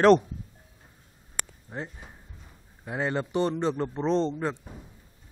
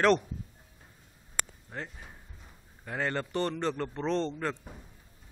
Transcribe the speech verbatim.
đâu. Đấy. Cái này lập tôn được, lập pro cũng được.